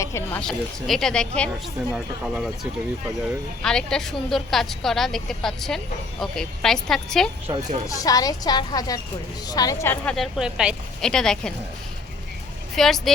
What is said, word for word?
দেখেন মাশাআল্লাহ, এটা দেখেন আরেকটা কালার আছে, এটা রিফাজারের আরেকটা সুন্দর কাজ করা দেখতে পাচ্ছেন। ওকে, প্রাইস থাকছে সাড়ে চার হাজার করে, সাড়ে চার হাজার করে প্রাইস। এটা দেখেন ফিয়ার্স